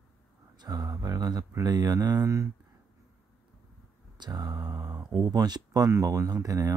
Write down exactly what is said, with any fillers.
자, 빨간색 플레이어는 자 오 번 십 번 먹은 상태네요.